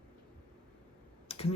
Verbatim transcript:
Can